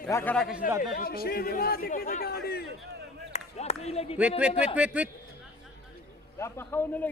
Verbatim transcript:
Raka, raka, quick, quick, quick, quick, quick.